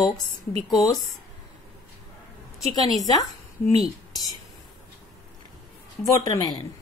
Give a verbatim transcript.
because chicken is a meat. Watermelon.